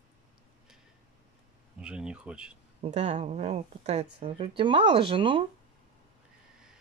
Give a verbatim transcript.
Уже не хочет. Да, уже он пытается. Вроде мало же, ну.